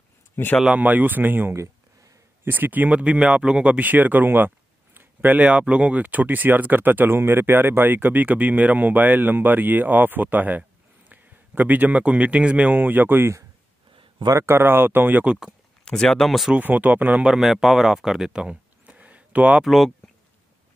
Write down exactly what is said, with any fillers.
इंशाल्लाह मायूस नहीं होंगे। इसकी कीमत भी मैं आप लोगों को अभी शेयर करूंगा। पहले आप लोगों को एक छोटी सी अर्ज़ करता चलूँ मेरे प्यारे भाई, कभी कभी मेरा मोबाइल नंबर ये ऑफ़ होता है। कभी जब मैं कोई मीटिंग्स में हूँ या कोई वर्क कर रहा होता हूँ या कोई ज़्यादा मसरूफ़ हूँ तो अपना नंबर मैं पावर ऑफ़ कर देता हूँ। तो आप लोग